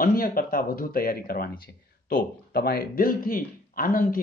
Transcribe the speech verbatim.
અન્ય કરતાં વધુ તૈયારી કરવાની છે. તો તમારે દિલથી આનંદથી